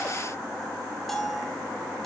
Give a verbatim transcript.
(no speech)